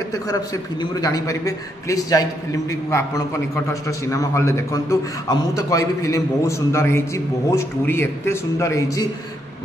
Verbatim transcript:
एत खराब से फिल्म जानीपारे प्लीज जा फिल्म टी आपण निकटस्थ सिनेमा हॉल में देखूँ। मुझे तो कहबी फिल्म बहुत सुंदर है, बहुत स्टोरी एत सुंदर है।